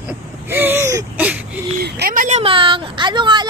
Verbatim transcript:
Eh malamang, ano nga